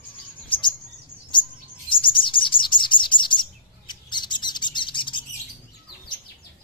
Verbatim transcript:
(no speech)